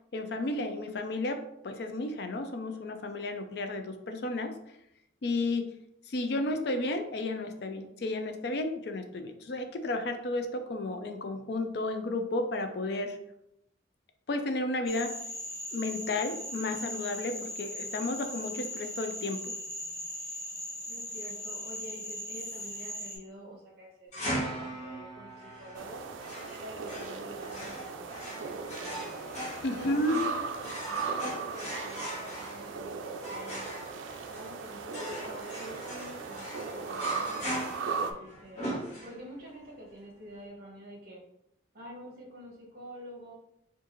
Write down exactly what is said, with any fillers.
en familia, y mi familia, pues, es mi hija, ¿no? Somos una familia nuclear de dos personas, y si yo no estoy bien, ella no está bien. Si ella no está bien, yo no estoy bien. Entonces, hay que trabajar todo esto como en conjunto, en grupo, para poder, pues, tener una vida mental más saludable, porque estamos bajo mucho estrés todo el tiempo. Es cierto. Oye, y que ella también haya querido, o sea, que hacer uh-huh. Porque mucha gente que tiene esta idea errónea de que, ay, vamos a ir con un psicólogo,